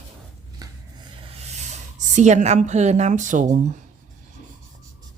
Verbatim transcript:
เซียนอำเภอน้ำโสม